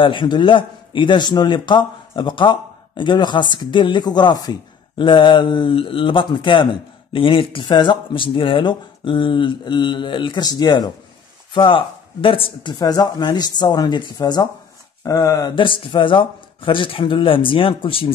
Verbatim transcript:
الحمد لله. اذا شنو اللي بقى بقى قالوا لي خاصك دير ليكوغرافي البطن كامل، يعني التلفازه باش نديرها له الكرش ديالو. فدرت التلفازه، ما عنديش تصور ندير التلفازه، درت التلفازه خرجت الحمد لله مزيان، كلشي